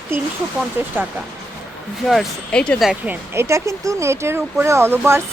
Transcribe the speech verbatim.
তিনশো পঞ্চাশ টাকা। ভিউয়ার্স এইটা দেখেন, এটা কিন্তু নেটের উপরে অল ওভার